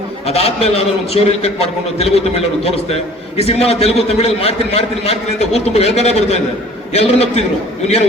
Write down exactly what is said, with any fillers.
ಅದಾದ್ಮೇಲೆ ನಾನು ಒಂದು ಶೋ ರೀಲ್ ಕಟ್ ಮಾಡ್ಕೊಂಡು ತೆಲುಗು ತಮಿಳನ್ನು ತೋರಿಸ್ದೆ. ಈ ಸಿನಿಮಾ ತೆಲುಗು ತಮಿಳಲ್ಲಿ ಮಾಡ್ತೀನಿ ಮಾಡ್ತೀನಿ ಮಾಡ್ತೀನಿ ಅಂತ ಊರು ತುಂಬ ಹೇಳ್ಕೊಂಡೇ ಬರ್ತಾ ಇದೆ. ಎಲ್ಲರೂ ನಗ್ತಿದ್ರು, ಇವ್ನು